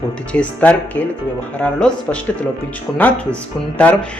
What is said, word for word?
పూర్తి చేస్తారు. కీలక వ్యవహారాలలో స్పష్టత లోపించుకున్నా చూసుకుంటారు.